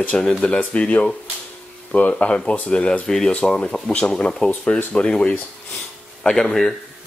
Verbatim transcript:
mentioned in the last video, but I haven't posted the last video, so I don't know which I'm gonna post first. But anyways, I got them here.